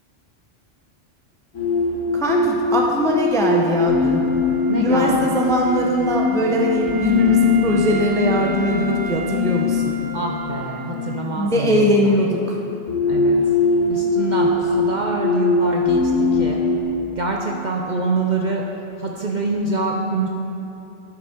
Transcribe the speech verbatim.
Kanki aklıma ne geldi ya dün? Ne Üniversite geldi? zamanlarında böyle hani birbirimizin projelerine yardım ediyorduk ya, hatırlıyor musun? Ah be, Ne hatırlamaz mıyım? eğleniyorduk. Evet. Üstünden o kadar yıllar geçti ki gerçekten o anıları hatırlayınca